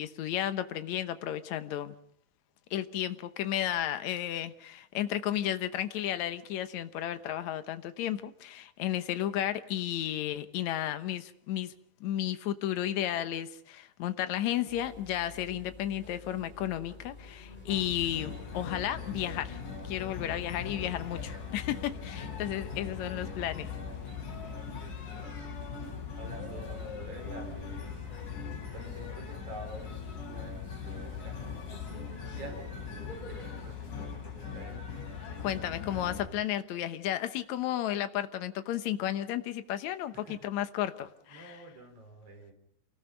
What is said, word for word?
estudiando, aprendiendo, aprovechando el tiempo que me da, eh, entre comillas, de tranquilidad la liquidación por haber trabajado tanto tiempo en ese lugar. Y, y nada, mis, mis, mi futuro ideal es montar la agencia, ya ser independiente de forma económica y ojalá viajar. Quiero volver a viajar y viajar mucho. Entonces, esos son los planes. Cuéntame cómo vas a planear tu viaje. ¿Ya así como el apartamento con cinco años de anticipación o un poquito más corto?